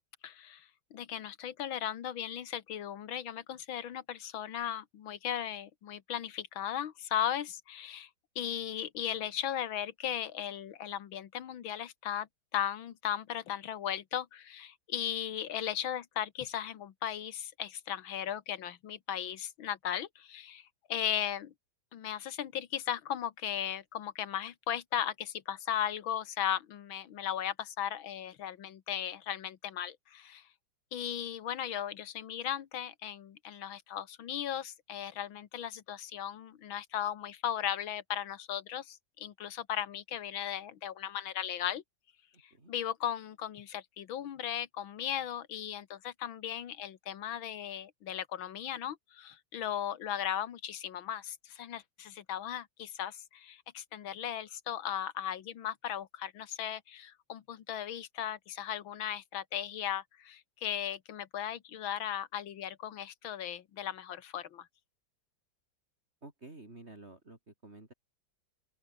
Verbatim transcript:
De que no estoy tolerando bien la incertidumbre. Yo me considero una persona muy que muy planificada, ¿sabes? Y, y el hecho de ver que el, el ambiente mundial está tan, tan, pero tan revuelto y el hecho de estar quizás en un país extranjero que no es mi país natal, eh, me hace sentir quizás como que, como que más expuesta a que si pasa algo, o sea, me, me la voy a pasar eh, realmente, realmente mal. Y bueno, yo, yo soy migrante en, en los Estados Unidos. Eh, realmente la situación no ha estado muy favorable para nosotros, incluso para mí que viene de, de una manera legal. Ujú. Vivo con, con incertidumbre, con miedo y entonces también el tema de, de la economía, ¿no? Lo, lo agrava muchísimo más. Entonces necesitaba quizás extenderle esto a, a alguien más para buscar, no sé, un punto de vista, quizás alguna estrategia que, que me pueda ayudar a, a lidiar con esto de, de la mejor forma. Okey, mira, lo lo que comentas